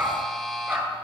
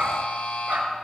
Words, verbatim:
(no speech)